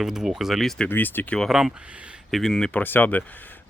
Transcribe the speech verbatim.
вдвох залізти двісті кілограм і він не просяде.